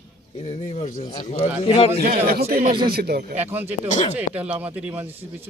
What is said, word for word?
এখন যেটা হচ্ছে এটা হলো আমাদের ইমার্জেন্সি